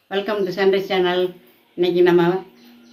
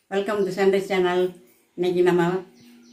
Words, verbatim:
Welcome to sunrise channel. இன்றைக்கி நம்ம